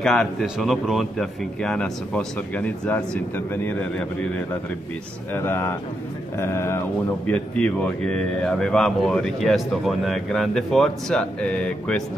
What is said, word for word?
Le carte sono pronte affinché ANAS possa organizzarsi, intervenire e riaprire la tre bis. Era eh, un obiettivo che avevamo richiesto con grande forza e questo